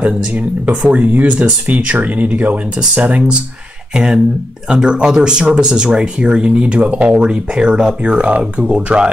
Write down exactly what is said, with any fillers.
You, before you use this feature, you need to go into settings, and under other services right here, you need to have already paired up your uh, Google Drive.